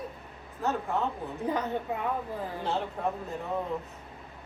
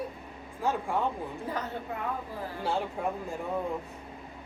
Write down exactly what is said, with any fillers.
It's not a problem. Not a problem. Not a problem at all.